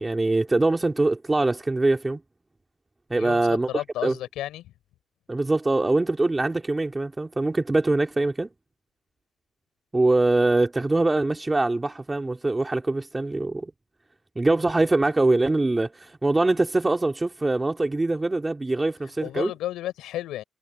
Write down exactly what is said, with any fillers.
يعني تقدروا مثلا تطلعوا على اسكندريه في يوم، يوم هيبقى صد موضوع رد جامد قوي. قصدك يعني؟ بالظبط، اه، او انت بتقول اللي عندك يومين كمان، فاهم؟ فممكن تباتوا هناك في اي مكان، وتاخدوها بقى مشي بقى على البحر، فاهم؟ وتروح على كوبري ستانلي و... الجو بصراحه هيفرق معاك قوي، لان الموضوع ان انت تسافر اصلا وتشوف مناطق جديده وكده، ده بيغير في نفسيتك وبرضه قوي. الجو دلوقتي حلو يعني.